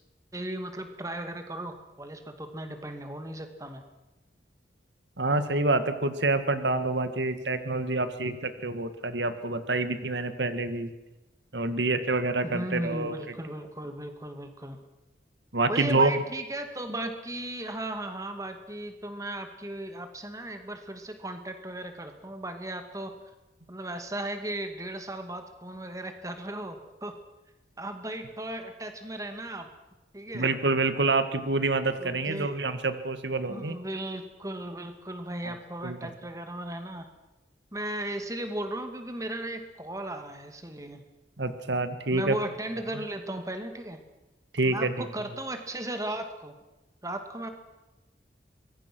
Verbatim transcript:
फिर मतलब ट्राई वगैरह करो, कॉलेज पर तो उतना डिपेंड हो नहीं सकता मैं। हाँ सही बात है, खुद से एफर्ट डालो, बाकी टेक्नोलॉजी आप सीख सकते हो बहुत सारी, आपको बताई भी थी मैंने पहले भी। और डीएसए वगैरह करते रहो हम्म, बिल्कुल फिर। बिल्कुल बिल्कुल बिल्कुल। बाकी वही भाई, जॉब। ठीक है तो बाकी, हाँ हाँ हाँ, बाकी तो मैं आपकी आपसे ना एक बार फिर से कांटेक्ट वगैरह करता हूँ। बाकी आप तो मतलब ऐसा है कि डेढ़ साल बाद फोन वगैरह कर रहे हो तो आप भाई थोड़ा टच में रहना आप, ठीक है। बिल्कुल बिल्कुल, आपकी पूरी मदद करेंगे क्योंकि जो भी हमसे पॉसिबल होगी। बिल्कुल बिल्कुल भाई, आप थोड़ा आपको टच वगैरह में रहना। मैं इसीलिए बोल रहा हूँ क्योंकि मेरा ना एक कॉल आ रहा है, इसीलिए अच्छा मैं ठीक है। वो अटेंड कर लेता हूँ पहले, ठीक है। मैं ठीक है आपको ठीक है। करता हूँ अच्छे से रात को, रात को मैं